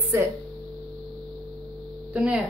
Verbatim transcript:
四，对不对？